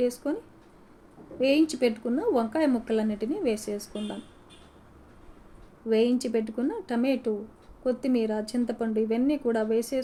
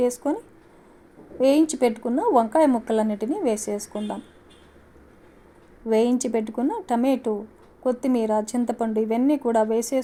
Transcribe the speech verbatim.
వేసుకొని వేయించి పెట్టుకున్న వంకాయ ముక్కలన్నిటినీ వేసేసుకుందాం. వేయించి పెట్టుకున్న టమాటో, కొత్తిమీర, చింతపండు ఇవన్నీ కూడా వేసే